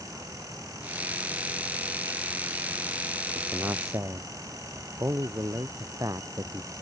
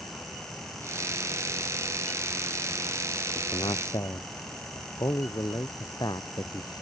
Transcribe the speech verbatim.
You can also only relate the fact that he's